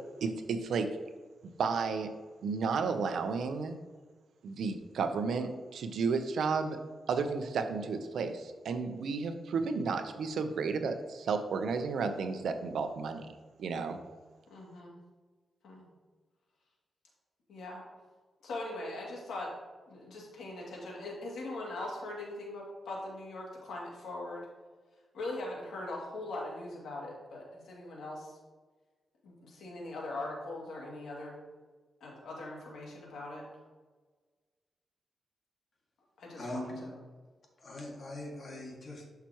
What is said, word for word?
it, it's like by not allowing the government to do its job, other things step into its place. And we have proven not to be so great about self-organizing around things that involve money, you know? Mm-hmm. Mm. Yeah. So anyway, I just thought, just paying attention. Has anyone else heard anything about, about the New York, the Climate Forward? Really haven't heard a whole lot of news about it, but has anyone else seen any other articles or any other uh, other information about it? I just um, wanted to. I, I, I just